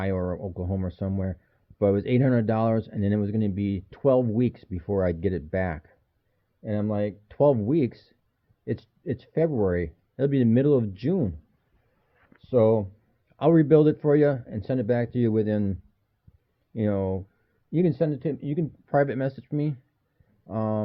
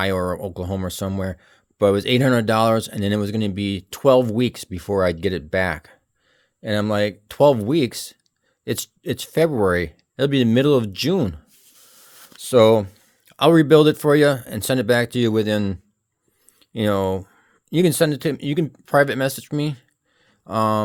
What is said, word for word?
Iowa or Oklahoma or somewhere. But it was eight hundred dollars, and then it was going to be twelve weeks before I'd get it back. And I'm like, twelve weeks? It's it's February. It'll be the middle of June. So I'll rebuild it for you and send it back to you within, you know, you can send it to, you can private message me. Um,